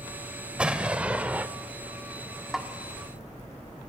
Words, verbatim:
(no speech)